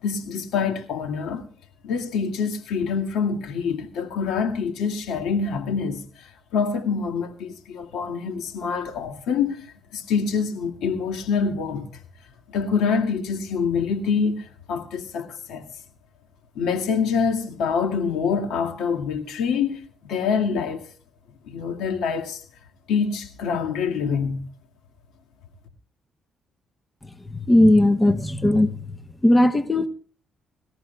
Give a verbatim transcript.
This, despite honor, this teaches freedom from greed. The Quran teaches sharing happiness. Prophet Muhammad, peace be upon him, smiled often. This teaches emotional warmth. The Quran teaches humility after success. Messengers bowed more after victory. Their life, you know, their lives teach grounded living. Yeah, that's true. Gratitude